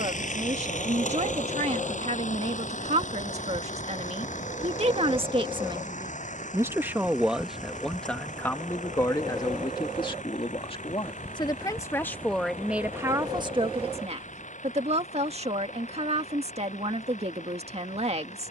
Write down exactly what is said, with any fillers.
of his nation and enjoyed the triumph of having been able to conquer his ferocious enemy, he did not escape some inconvenience. Mister Shaw was, at one time, commonly regarded as a witch of the school of Oscar Wilde. So the prince rushed forward and made a powerful stroke at its neck, but the blow fell short and cut off instead one of the Gigaboo's ten legs.